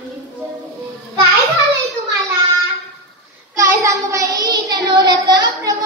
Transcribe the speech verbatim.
काय झालंय तुम्हाला? काय सांगू बाई, त्या नवऱ्याचं